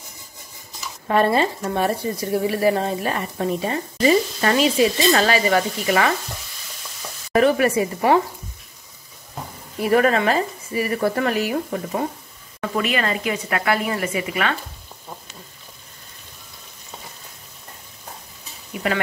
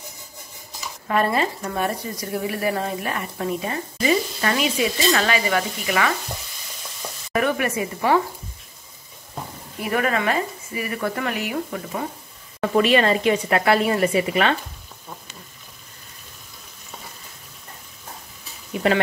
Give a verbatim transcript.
பாருங்கள், நம்ம அரைச்சி வச்சுருக்க விழுதை நான் இதில் ஆட் பண்ணிட்டேன். இது தண்ணீர் சேர்த்து நல்லா இதை வதக்கிக்கலாம். கருவேப்பிலை சேர்த்துப்போம். இதோட நம்ம சிறிது கொத்தமல்லியும் போட்டுப்போம். பொடியாக நறுக்கி வச்ச தக்காளியும் இதில் சேர்த்துக்கலாம். இப்போ நம்ம